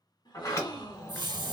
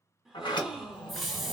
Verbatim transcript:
(no speech)